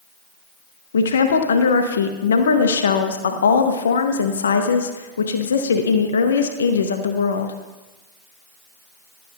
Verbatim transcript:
We trampled under our feet numberless shells of all the forms and sizes which existed in the earliest ages of the world.